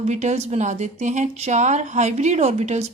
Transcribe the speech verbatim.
orbitals बना देते हैं, चार हाइब्रिड ऑर्बिटल्स